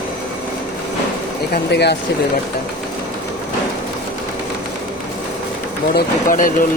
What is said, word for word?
এখান থেকে আসছে ব্যাপারটা। বড় কুপারের রোল